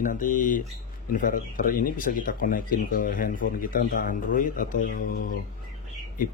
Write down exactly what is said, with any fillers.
Nanti inverter ini bisa kita konekin ke handphone kita, entah Android atau